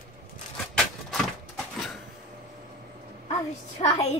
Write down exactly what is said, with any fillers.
I was trying.